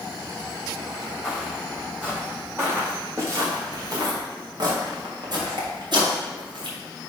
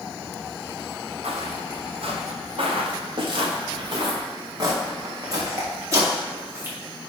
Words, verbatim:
(no speech)